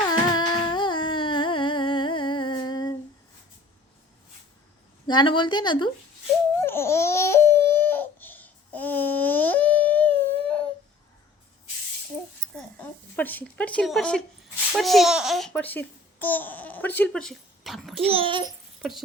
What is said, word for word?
गाणं बोलते ना तू. पडशील पडशील पडशील पडशील पडशील पडशील पडशील थांब पडशील.